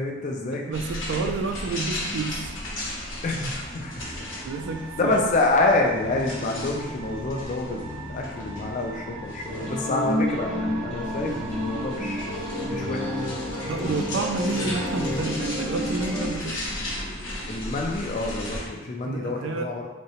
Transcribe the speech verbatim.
انت ازاي؟ بس الحوار دلوقتي بيديك فلوس. ده بس عادي عادي ما عندهمش الموضوع ده الاكل والمعلقه والشرب والشرب بس على فكره انا شايف ان الموضوع مش مش وحش. توقعت ممكن احنا مختلفين دلوقتي المندي اه بالظبط المندي دوت